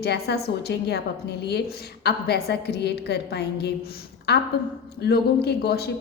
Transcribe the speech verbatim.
जैसा सोचेंगे आप अपने लिए, आप वैसा क्रिएट कर पाएंगे। आप लोगों के गॉसिप